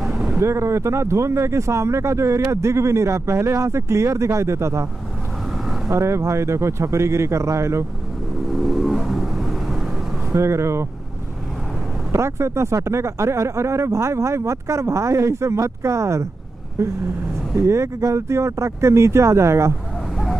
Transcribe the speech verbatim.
देख रहे हो इतना धुंध है कि सामने का जो एरिया दिख भी नहीं रहा। पहले यहाँ से क्लियर दिखाई देता था। अरे भाई देखो छपरीगिरी कर रहा है लोग, देख रहे हो ट्रक से इतना सटने का। अरे अरे अरे अरे भाई भाई मत कर भाई, ऐसे मत कर, एक गलती और ट्रक के नीचे आ जाएगा।